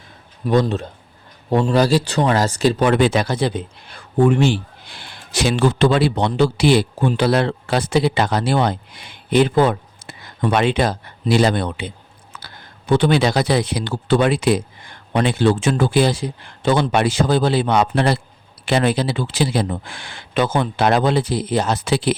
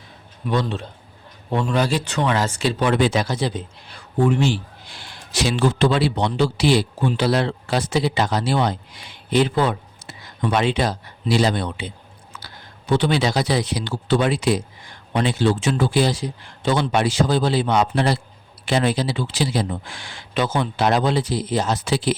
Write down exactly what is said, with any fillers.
বন্ধুরা, অনুরাগের ছোঁয়ার আজকের পর্বে দেখা যাবে উর্মি সেনগুপ্ত বাড়ি বন্ধক দিয়ে কুন্তলার কাছ থেকে টাকা নেওয়ায় এরপর বাড়িটা নিলামে ওঠে। প্রথমে দেখা যায় সেনগুপ্ত বাড়িতে অনেক লোকজন ঢুকে আসে। তখন বাড়ির সবাই বলে, মা আপনারা কেন এখানে ঢুকছেন কেন? তখন তারা বলে যে আজ থেকে